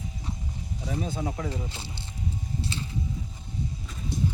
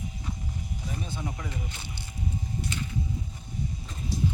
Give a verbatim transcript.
రమేష్ అన్న ఒక్కడే తిరుగుతుంది.